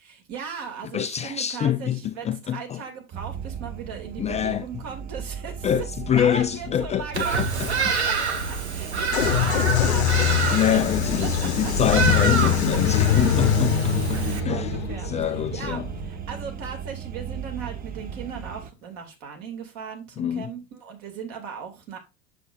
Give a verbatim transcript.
Ja, also ich finde tatsächlich, wenn es drei Tage braucht, bis man wieder in die Nee. Bewegung kommt, das ist Das ist blöd. mir zu lange. Ne, also das die Zeit reicht Ungefähr. Sehr gut, Ja, ja. also tatsächlich, wir sind dann halt mit den Kindern auch nach Spanien gefahren zum Mhm. Campen und wir sind aber auch nach